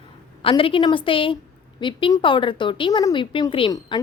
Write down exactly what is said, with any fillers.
అందరికీ నమస్తే. Whipping powder తోటి మనం విప్పింగ్ క్రీమ్